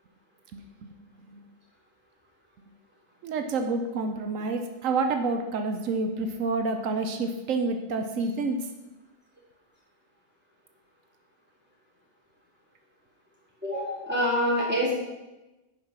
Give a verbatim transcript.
That's a good compromise. Uh, what about colors? Do you prefer the color shifting with the seasons? Uh, yes,